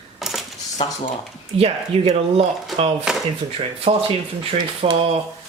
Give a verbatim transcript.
That's a lot. Yeah, you get a lot of infantry. forty infantry for